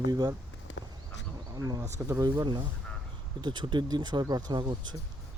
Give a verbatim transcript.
রবিবার, আজকে তো রবিবার না, এটা ছুটির দিন, সবাই প্রার্থনা করছে।